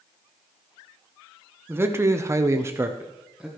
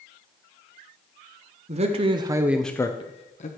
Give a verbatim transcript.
Victory is highly instructive.